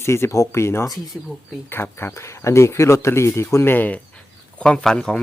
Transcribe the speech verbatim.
สี่สิบหกปีเนาะสี่สิบหกปีครับครับอันนี้คือลอตเตอรี่ที่คุณแม่ความฝันของ